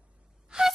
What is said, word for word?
(no speech)